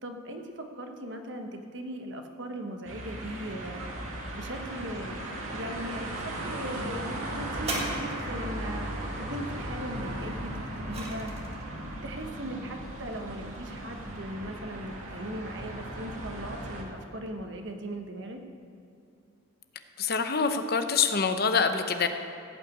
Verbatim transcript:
طب أنتِ فكرتِ مثلًا تكتبي الأفكار المزعجة دي بشكل يعني بشكل روتيني ممكن تكون في حاجة مضايقاكِ تكتبيها، تحسي إنِك حتى لو ما لقيتيش حد مثلًا تتكلمي معاه بس أنتِ طلعتِ الأفكار المزعجة دي من دماغِك؟ بصراحة ما فكرتش في الموضوع ده قبل كده،